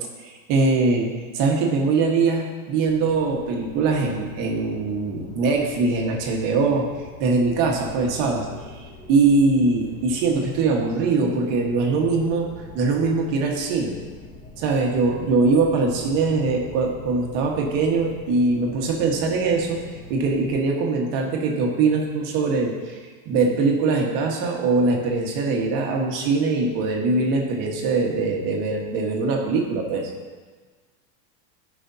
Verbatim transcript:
Eh, sabes que tengo ya días viendo películas en, en Netflix, en H B O, desde mi casa, pues, ¿sabes? Y, y siento que estoy aburrido porque no es lo mismo, no es lo mismo que ir al cine. ¿Sabes? Yo, yo iba para el cine desde cua- cuando estaba pequeño y me puse a pensar en eso y, que- y quería comentarte que qué opinas tú sobre ver películas en casa o la experiencia de ir a, a un cine y poder vivir la experiencia de, de- de ver, de ver una película, pues.